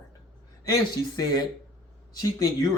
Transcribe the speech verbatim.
And she said she think you